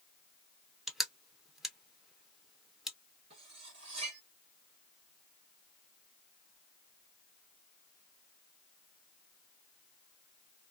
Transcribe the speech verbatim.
(no speech)